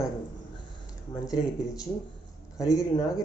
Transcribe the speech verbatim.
మంత్రిని పిలిచి, కరిగిరి నాగి